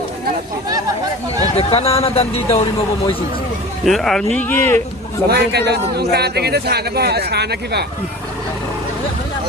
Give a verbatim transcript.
Kanana dandi dauri mo mo isi. Ye army ki. Sana kita sana kita sana ba sana kita.